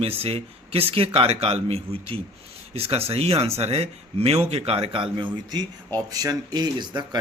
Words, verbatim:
में से किसके कार्यकाल में हुई थी? इसका सही आंसर है मेयो के कार्यकाल में हुई थी। Option A is the